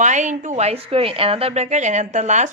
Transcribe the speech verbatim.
y into y square in another bracket, and at the last